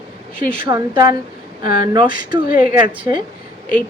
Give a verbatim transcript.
সেই সন্তান নষ্ট হয়ে গেছে, এই